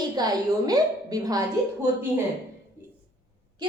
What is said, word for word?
इकाइयों में विभाजित होती हैं।